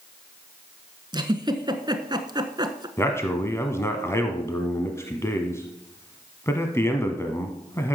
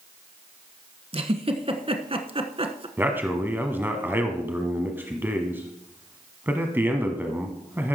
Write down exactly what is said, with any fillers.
Naturally, I was not idle during the next few days, but at the end of them, I had